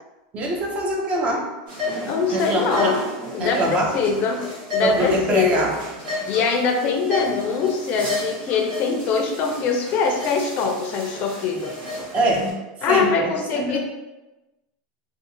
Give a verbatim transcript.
E ele foi fazer o que lá? Eu não sei não. Deve precisa. Deve pregar. E ainda tem denúncia de que ele tentou extorquir os fiéis, que é estorco, sendo extorquido. É. Ah, vai conseguir